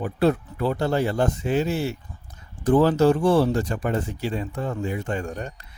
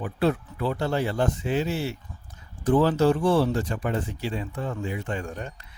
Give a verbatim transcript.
ಒಟ್ಟು ಟೋಟಲಾಗಿ ಎಲ್ಲ ಸೇರಿ ಧ್ರುವಂಥವ್ರಿಗೂ ಒಂದು ಚಪ್ಪಾಳೆ ಸಿಕ್ಕಿದೆ ಅಂತ ಒಂದು ಹೇಳ್ತಾ ಇದ್ದಾರೆ.